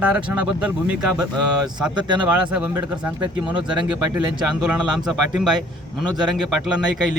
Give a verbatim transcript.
आरक्षणाबद्दल भूमिका सातत्यानं बाळासाहेब आंबेडकर सांगतात की मनोज जरांगे पाटील यांच्या आंदोलनाला आमचा पाठिंबा आहे. मनोज जरांगे पाटलांनाही काही